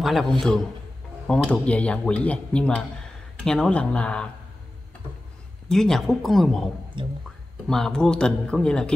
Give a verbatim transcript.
quá là thông thường, không có thuộc về dạng quỷ vậy. Nhưng mà nghe nói rằng là dưới nhà Phúc có ngôi mộ, mà vô tình, có nghĩa là khi